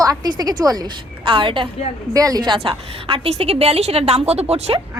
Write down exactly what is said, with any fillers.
আটত্রিশ থেকে চুয়াল্লিশ আর এটা বিয়াল্লিশ। আচ্ছা আটত্রিশ থেকে বিয়াল্লিশ, এটার দাম কত পড়ছে?